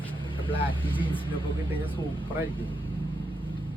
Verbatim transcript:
Black ജീൻസിനൊക്കെ ഇട്ട് കഴിഞ്ഞാൽ super ആയിരിക്കും.